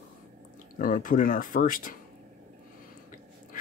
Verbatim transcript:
We're going to put in our first